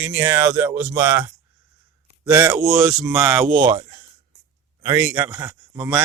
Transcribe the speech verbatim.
anyhow, that was my, that was my what? I ain't got my, my mind.